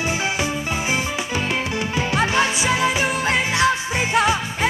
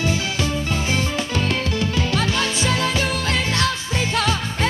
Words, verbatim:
(no speech)